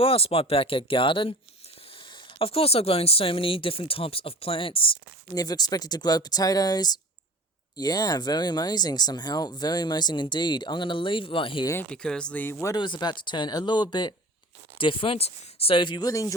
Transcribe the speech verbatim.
grass my backyard garden. Of course I've grown so many different types of plants. Never expected to grow potatoes. Yeah, very amazing somehow. Very amazing indeed. I'm going to leave it right here because the weather is about to turn a little bit different. So if you really enjoy